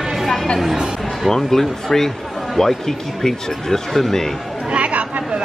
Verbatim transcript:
One gluten-free Waikiki pizza just for me.